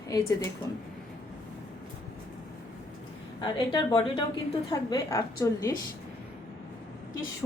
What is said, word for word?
এই যে দেখুন, আর এটার বডিটাও কিন্তু থাকবে আটচল্লিশ। কি